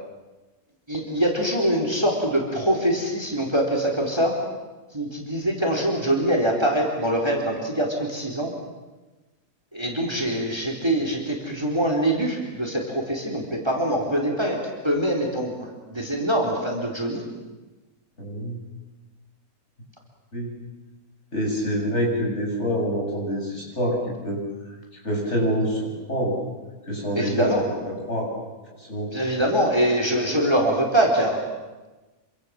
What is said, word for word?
il y a toujours une sorte de prophétie, si l'on peut appeler ça comme ça, qui, qui disait qu'un jour Johnny allait apparaître dans le rêve d'un petit garçon de six ans. Et donc j'étais j'étais plus ou moins l'élu de cette prophétie, donc mes parents n'en revenaient pas, eux-mêmes étant des énormes fans de Johnny. Oui. Et c'est vrai que des fois on entend des histoires qui peuvent, qui peuvent tellement nous surprendre que ça en est à croire. Forcément. Bien évidemment, et je, je ne leur en veux pas, car